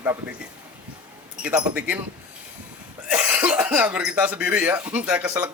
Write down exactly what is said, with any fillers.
kita petikin kita petikin anggur kita sendiri ya. Saya keselak